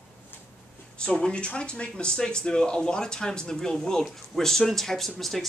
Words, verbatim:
So when you're trying to make mistakes, there are a lot of times in the real world where certain types of mistakes